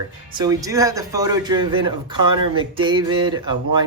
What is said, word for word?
So we do have the photo driven of Connor McDavid, a wine